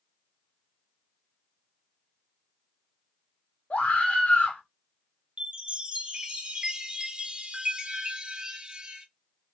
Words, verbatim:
(no speech)